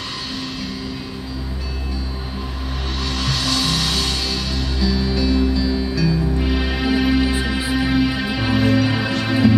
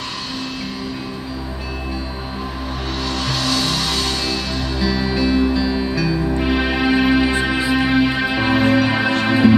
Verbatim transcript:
(no speech)